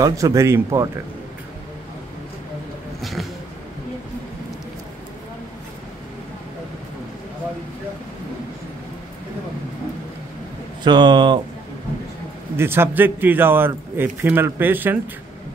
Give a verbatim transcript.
Also very important. So the subject is our a female patient